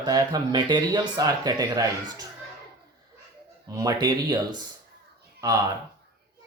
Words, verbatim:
बताया था materials are categorised materials are